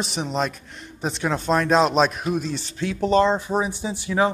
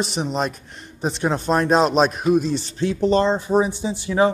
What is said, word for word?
person like that's going to find out like who these people are, for instance, you know.